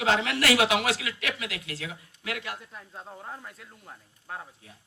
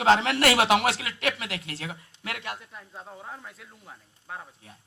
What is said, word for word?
के बारे में नहीं बताऊंगा, इसके लिए टेप में देख लीजिएगा। मेरे ख्याल से टाइम ज्यादा हो रहा है और मैं इसे लूंगा नहीं, बारह बज गया है।